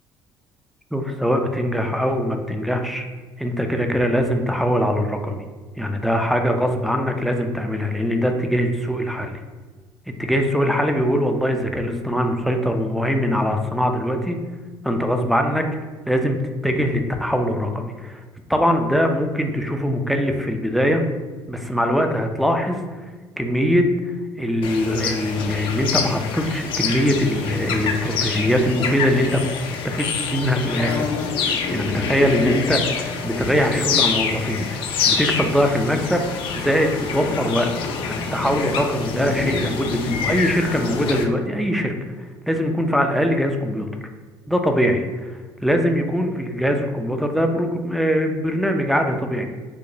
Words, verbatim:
شوف، سواء بتنجح أو ما بتنجحش، أنت كده كده لازم تحول على الرقمي. يعني ده حاجة غصب عنك لازم تعملها، لأن ده اتجاه السوق الحالي. اتجاه السوق الحالي بيقول والله الذكاء الاصطناعي مسيطر ومهيمن على الصناعة دلوقتي، فأنت غصب عنك لازم تتجه للتحول الرقمي. طبعا ده ممكن تشوفه مكلف في البداية، بس مع الوقت هتلاحظ كمية ال- ال- اللي انت ما حطيتش، كمية ال- الاستراتيجيات المفيدة اللي انت بتستفيد منها في الآخر. يعني تخيل ان انت بتريح الشغل عن الموظفين، بتكسب ضعف المكسب، زائد بتوفر وقت. يعني التحول الرقمي ده شيء لابد منه. أي شركة موجودة دلوقتي، أي شركة لازم يكون في على الأقل جهاز كمبيوتر، ده طبيعي. لازم يكون في جهاز الكمبيوتر ده برو- آه، برنامج عادي طبيعي.